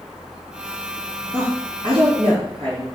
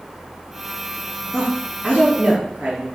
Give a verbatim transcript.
Oh, ayaw niya.